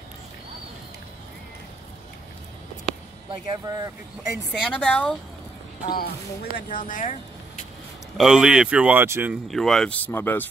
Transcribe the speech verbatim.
Like ever in Sanibel, uh, when we went down there. Oh, Lee, if you're watching, your wife's my best friend.